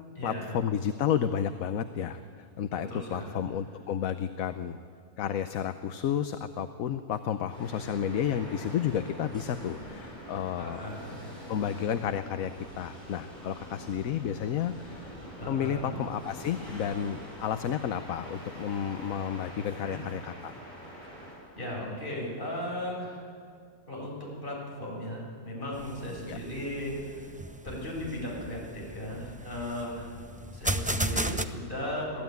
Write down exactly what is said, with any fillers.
platform digital udah banyak banget ya, entah itu Betul sekali. platform untuk membagikan karya secara khusus ataupun platform-platform sosial media yang di situ juga kita bisa tuh uh, membagikan karya-karya kita. Nah, kalau kakak sendiri biasanya memilih platform apa sih dan alasannya kenapa untuk mem- membagikan karya-karya kakak? Ya, oke. Eh, kalau untuk platformnya, memang saya Ya, sendiri terjun di bidang kreatif ya. Eh, saya sendiri sudah